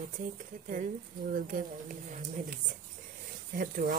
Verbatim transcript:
I take the pen, we will give medicine. I have to write.